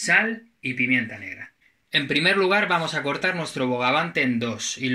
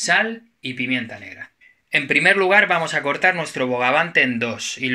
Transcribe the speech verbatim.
sal y pimienta negra. En primer lugar vamos a cortar nuestro bogavante en dos y